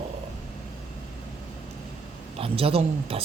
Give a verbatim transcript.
반자동